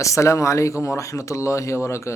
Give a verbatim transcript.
আসসালামু আলাইকুম ওয়া রাহমাতুল্লাহি ওয়া বারাকাতুহু।